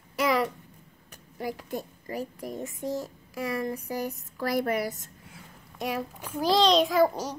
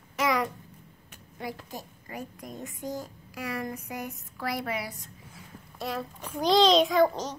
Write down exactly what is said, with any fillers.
Um, right there, right there, you see? And say subscribers. And please help me